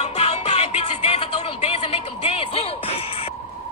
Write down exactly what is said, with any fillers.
Bitches dance, I throw them bands and make them dance.